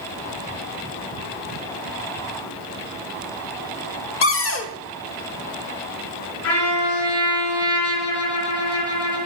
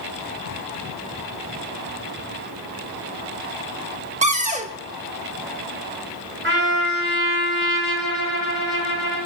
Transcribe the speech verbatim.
(no speech)